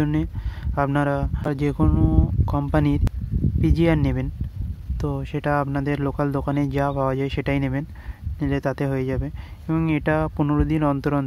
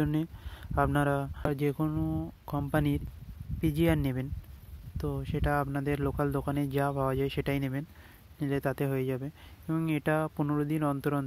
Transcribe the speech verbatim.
আপনারা যে কোনো কোম্পানির পিজিআর নেবেন, তো সেটা আপনাদের লোকাল দোকানে যা পাওয়া যায় সেটাই নেবেন, নিলে তাতে হয়ে যাবে। এবং এটা পনেরো দিন অন্তর অন্তর